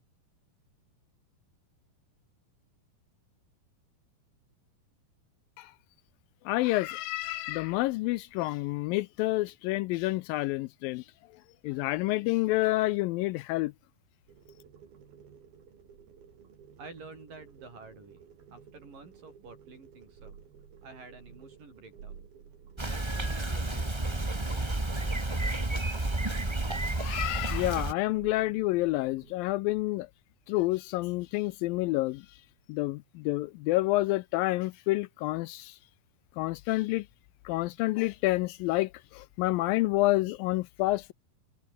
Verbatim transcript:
Ah, yes, the must be strong. Myth uh, strength isn't silent strength. Is admitting uh, you need help. I learned that the hard way. After months of bottling things up, I had an emotional breakdown. That's when I realized that help doesn't have to be dramatic. Yeah, I am glad you realized. I have been through something similar. The, the there was a time felt cons- constantly constantly tense, like my mind was on fast.